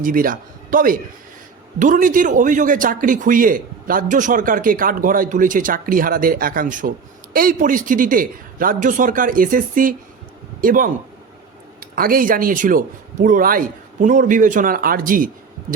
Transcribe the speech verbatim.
জীবীরা। তবে দুর্নীতির অভিযোগে চাকরি খুইয়ে রাজ্য সরকারকে কাঠগড়ায় তুলেছে চাকরিহারাদের একাংশ। এই পরিস্থিতিতে রাজ্য সরকার এসএসসি এবং আগেই জানিয়েছিল পুরো রায় পুনর্বিবেচনার আর্জি